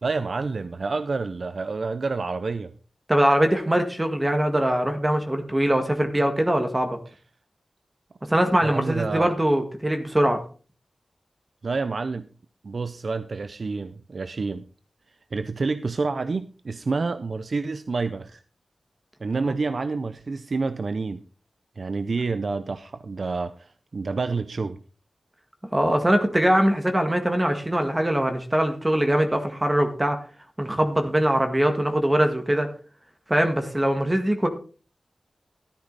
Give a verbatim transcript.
لا يا معلم، هيأجر ال... هيأجر العربية. طب العربيه دي حمارة شغل يعني، اقدر اروح بيها مشاوير طويله واسافر بيها وكده ولا صعبه؟ بس انا اسمع ان يا عم المرسيدس دي ده، برضو بتتهلك بسرعه. لا يا معلم، بص بقى، انت غشيم غشيم. اللي بتتهلك بسرعة دي اسمها مرسيدس مايباخ، انما دي يا معلم مرسيدس سي مية وتمانين. يعني دي ده ده ح- ده ده بغلة شغل. اه اصل انا كنت جاي اعمل حسابي على مية وتمنية وعشرين ولا حاجه، لو هنشتغل شغل جامد بقى في الحر وبتاع، ونخبط بين العربيات وناخد غرز وكده، فاهم؟ بس لو المرسيدس دي كو...